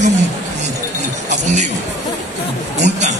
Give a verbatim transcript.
un, un, un, a fundido, un tan.